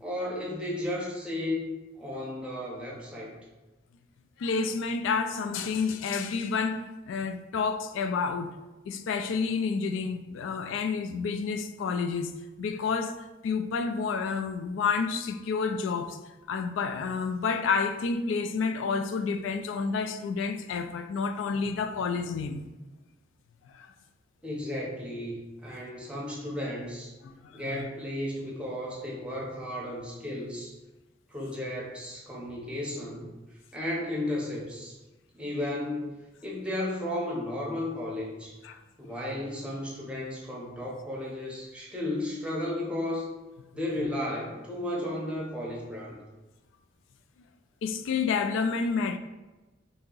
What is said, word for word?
or if they just say it on the website. Placement are something everyone uh, talks about, especially in engineering uh, and is- business colleges, because people wa- uh, want secure jobs. Uh, but, uh, but I think placement also depends on the student's effort, not only the college name. Exactly. And some students get placed because they work hard on skills, projects, communication, and internships, even if they are from a normal college. While some students from top colleges still struggle because they rely too much on the college brand. Skill development matters